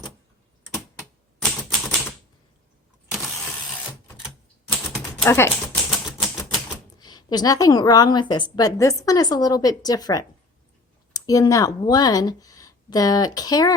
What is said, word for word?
Okay. There's nothing wrong with this, but this one is a little bit different in that one, the carrot